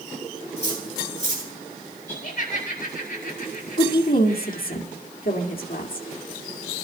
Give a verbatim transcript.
Good evening, Miss Simpson, filling his glass.